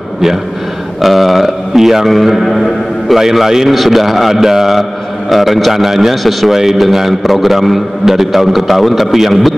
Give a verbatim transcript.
Ya, uh, yang lain-lain sudah ada uh, rencananya sesuai dengan program dari tahun ke tahun, tapi yang betul